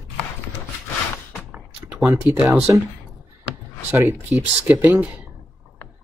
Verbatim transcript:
twenty thousand. Sorry, it keeps skipping.